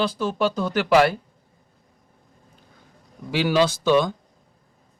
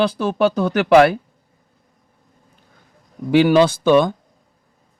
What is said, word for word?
বিন্যস্ত উপাত্ত হতে পাই বিন্যস্ত